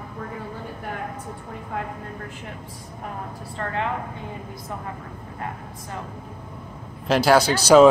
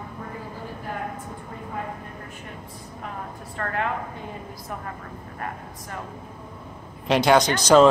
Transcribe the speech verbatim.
We're going to limit that to twenty-five memberships uh, to start out, and we still have room for that. So fantastic. So